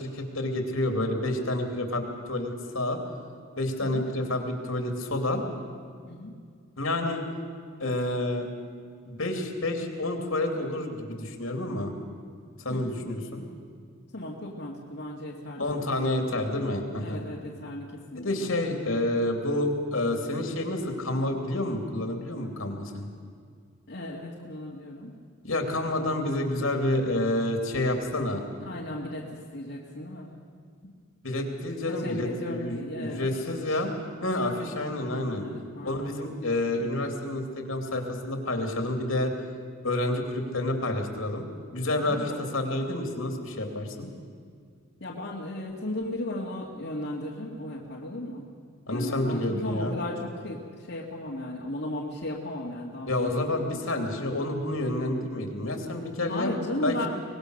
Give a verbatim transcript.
şirketleri getiriyor böyle beş tane prefabrik tuvalet sağa, beş tane prefabrik tuvalet sola. Yani beş beş on tuvalet olur gibi düşünüyorum ama sen ne düşünüyorsun? Tamam, çok mantıklı, bence yeterli. on tane yeter değil mi? Evet, evet, yeterli kesinlikle. Bir de şey, e, bu e, senin şey nasıl, Canva biliyor musun? Kullanabiliyor musun Canva sen? Evet, kullanabiliyorum. Ya Canva'dan bize güzel bir e, şey yapsana. Aynen, bilet isteyeceksin değil mi? Bilet değil canım, şey, bilet evet. Ücretsiz ya. He, afiş aynen aynen. Onu bizim e, üniversitenin Instagram sayfasında paylaşalım. Bir de öğrenci kulüplerine paylaştıralım. Güzel bir afiş tasarlayabilir misin? Nasıl bir şey yaparsın? Ya ben e, tanıdığım biri var, ona yönlendiririm. O yapar, olur mu? Hani sen biliyordun ya. O kadar çok şey yapamam yani. Aman aman bir şey yapamam yani. Daha ya o zaman bir saniye. Şimdi onu bunu yönlendirmeyelim ya. Sen bir gel. Hayır canım, belki... ben...